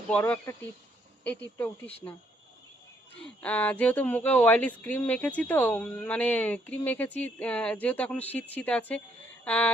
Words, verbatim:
বড় একটা টিপ, এই টিপটা উঠিস না। যেহেতু মুখে অয়েলি ক্রিম মেখেছি, তো মানে ক্রিম মেখেছি যেহেতু এখন শীত শীত আছে,